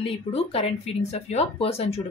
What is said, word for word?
ఇప్పుడు current feelings of your person చూడు.